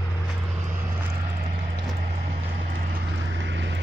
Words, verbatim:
(no speech)